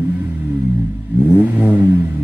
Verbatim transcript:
(no speech)